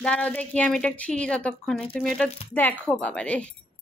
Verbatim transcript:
দাঁড়াও দেখি আমি এটা ছিঁড়ি ততক্ষণে, তুমি এটা দেখো। বাবারে